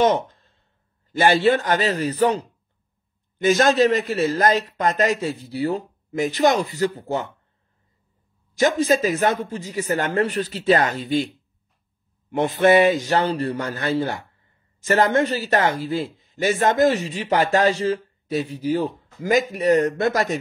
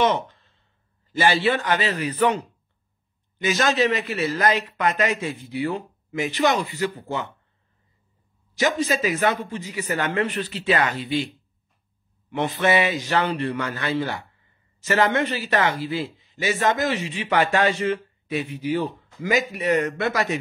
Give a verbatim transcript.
La lionne avait raison. Les gens viennent mettre les likes, partagent tes vidéos, mais tu vas refuser pourquoi? J'ai pris cet exemple pour dire que c'est la même chose qui t'est arrivé. Mon frère Jean de Mannheim là. C'est la même chose qui t'est arrivé. Les abeilles aujourd'hui partagent tes vidéos. Mettent, euh, même pas tes